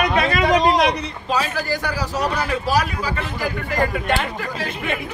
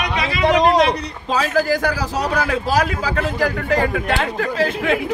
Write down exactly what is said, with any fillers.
point లో చేశారు కదా సూపర్ అన్న బాల్ ని పక్క నుంచి వెళ్తుంటే